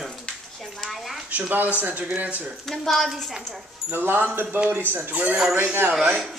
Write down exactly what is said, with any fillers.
Shambhala. Shambhala Center, good answer. Nambodhi Center. Nalanda Bodhi Center, where we are right now, right?